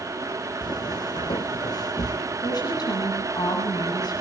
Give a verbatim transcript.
Social channels are the most